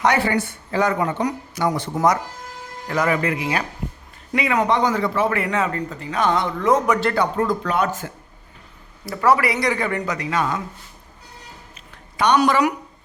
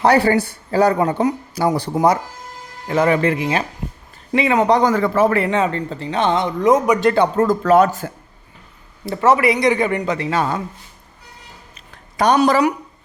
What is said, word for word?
Hi friends, எல்லாருக்கும் வணக்கம். நான் உங்கள் சுகுமார். எல்லோரும் எப்படி இருக்கீங்க? இன்றைக்கி நம்ம பார்க்க வந்திருக்க ப்ராப்பர்ட்டி என்ன அப்படின்னு பார்த்தீங்கன்னா, லோ பட்ஜெட் அப்ரூவ்டு பிளாட்ஸு. இந்த ப்ராப்பர்ட்டி எங்கே இருக்குது அப்படின்னு பார்த்தீங்கன்னா, தாம்பரம்